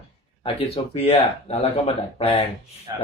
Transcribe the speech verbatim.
อากินโซเฟียแล้วก็มาดัดแปลง